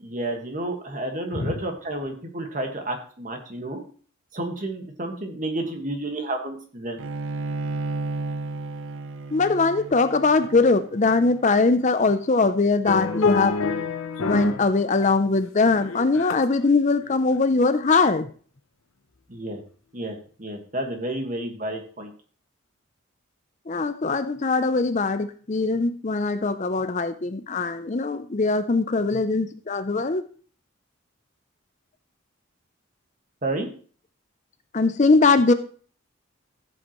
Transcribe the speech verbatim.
Yes, you know, I don't know. A lot of time when people try to act smart, you know, something something negative usually happens to them. But when you talk about group, then your parents are also aware that you have went away along with them, and you know everything will come over your head. Yes, yes, yes. That's a very very valid point. Yeah, so I just had a very bad experience when I talk about hiking, and you know there are some privileges as well. Sorry. I'm saying that